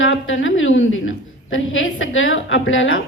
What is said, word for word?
हप्त्यांना मिळवून देणं. तर हे सगळं आपल्याला